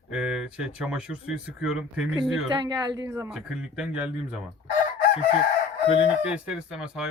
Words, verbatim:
e, şey çamaşır suyu sıkıyorum, temizliyorum. Klinikten geldiğim zaman. İşte klinikten geldiğim zaman. Çünkü klinikte ister istemez hayvan